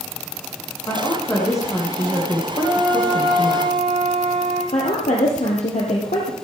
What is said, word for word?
I ought by this time to have been quite accustomed to it. I ought by this time to have been quite